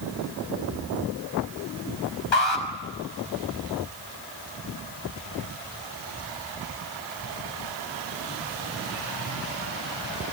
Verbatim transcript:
(no speech)